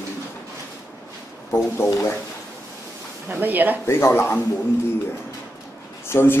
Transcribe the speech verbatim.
報道嘅係乜嘢咧？比較冷門啲嘅。上次